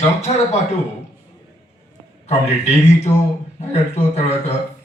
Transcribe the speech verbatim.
సంవత్సరాల పాటు కామ్రేడ్ డేవితో నాయకుడితో తర్వాత